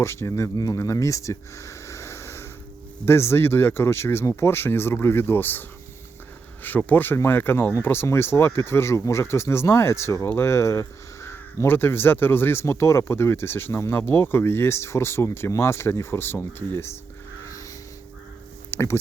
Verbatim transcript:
поршні не, ну, не на місці. Десь заїду я, коротше, візьму поршень і зроблю відос, що поршень має канал. Ну просто мої слова підтверджу. Може хтось не знає цього, але можете взяти розріз мотора, подивитися, що нам на блокові є форсунки, масляні форсунки є.